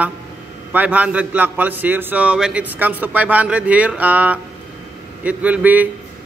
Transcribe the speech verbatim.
five hundred clock pulse here. So when it comes to five hundred here, uh, it will be